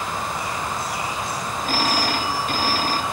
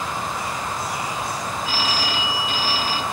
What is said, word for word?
(no speech)